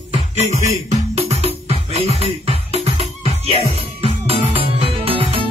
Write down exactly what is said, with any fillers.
Ping, ping. Main ping. Yeah.